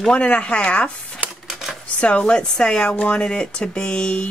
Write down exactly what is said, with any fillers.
one and a half. So let's say I wanted it to be